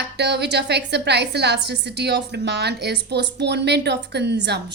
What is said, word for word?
Factor which affects the price elasticity of demand is postponement of consumption.